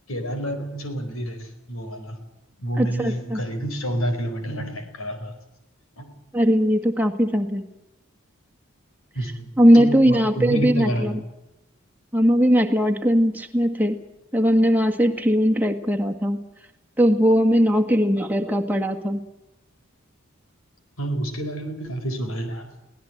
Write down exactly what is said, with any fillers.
केदारनाथ जो मंदिर है वो वाला, वो अच्छा मैंने अच्छा। करीब चौदह किलोमीटर का ट्रैक करा था। अरे ये तो काफी ज्यादा है। हमने तुम तो यहाँ पे तुमने अभी कितना करा मैक्लोड है? हम अभी मैक्लोडगंज में थे, तब हमने वहां से ट्रियून ट्रैक करा था। तो वो हमें नौ किलोमीटर हाँ। का पड़ा था। हाँ, उसके बारे में भी काफी सुना है।